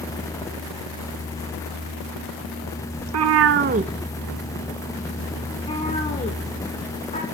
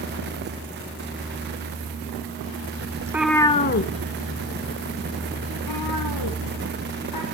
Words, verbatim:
Ow.